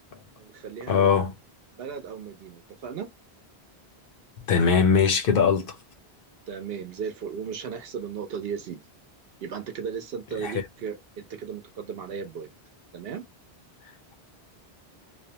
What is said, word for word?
نخليها اه. بلد او مدينة، اتفقنا؟ تمام ماشي كده ألطف. تمام زي الفل، ومش هنحسب النقطة دي يا سيدي. يبقى انت كده لسه انت حلو. ليك، انت كده متقدم عليا بوينت. تمام.